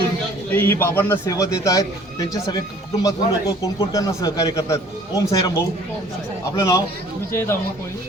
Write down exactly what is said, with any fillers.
तेही बाबांना सेवा देत आहेत. त्यांचे सगळे कुटुंबातले लोक कोणकोणत्यांना सहकार्य करतात. ओम साईराम भाऊ, आपलं नाव? विजय दामोकोळी.